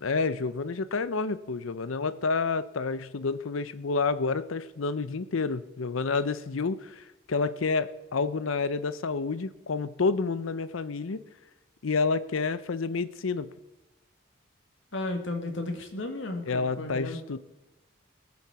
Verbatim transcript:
É, Giovana já tá enorme, pô. Giovana, ela tá, tá estudando pro vestibular agora, tá estudando o dia inteiro. Giovana, ela decidiu que ela quer algo na área da saúde, como todo mundo na minha família, e ela quer fazer medicina, pô. Ah, então, então tem que estudar mesmo, cara. Ela tá, Pode, estu...